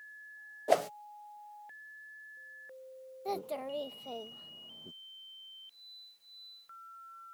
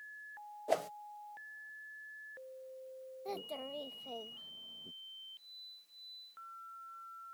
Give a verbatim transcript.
The dirty thing.